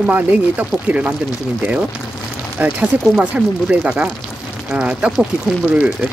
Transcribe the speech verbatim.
고구마 냉이 떡볶이를 만드는 중인데요. 어, 자색 고구마 삶은 물에다가 어, 떡볶이 국물을